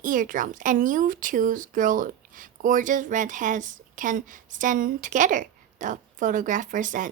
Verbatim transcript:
eardrums, and you two girl, gorgeous redheads can stand together, the photographer said.